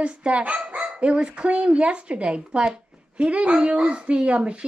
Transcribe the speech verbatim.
That it was cleaned yesterday, but he didn't use the uh, machine.